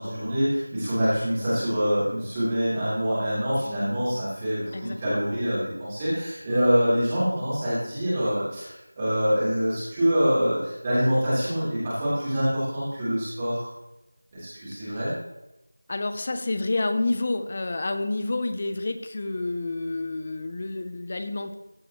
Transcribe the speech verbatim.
journée, mais si on accumule ça sur, heu, une semaine, un mois, un an, finalement, ça fait beaucoup de Exactement. calories, heu, dépensées et heu, les gens ont tendance à dire, heu heu, est-ce que, heu, l'alimentation est parfois plus importante que le sport? Est-ce que c'est vrai? Alors ça, c'est vrai à haut niveau. Heu, à haut niveau, il est vrai que le l'aliment